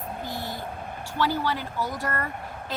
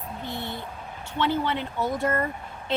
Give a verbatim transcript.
the twenty-one and older